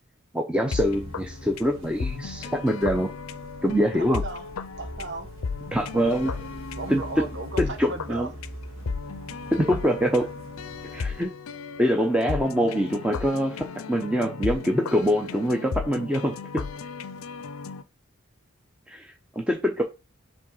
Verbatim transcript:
một giáo sư ngày xưa của nước Mỹ phát minh ra luôn. Trùng dễ hiểu không? Thật không? Tinh tinh tinh trùng không? Đúng rồi không? Đây là bóng đá, bóng môn gì cũng phải có phát minh chứ không? Giống kiểu pickleball cũng phải có phát minh chứ không? Ông thích pickleball